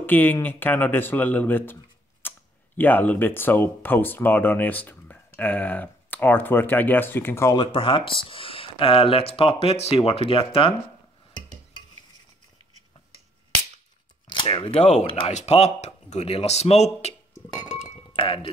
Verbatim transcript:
looking kind of this a little bit, yeah, a little bit so postmodernist uh, artwork, I guess you can call it perhaps. Uh, let's pop it, see what we get then. There we go, nice pop, good deal of smoke, and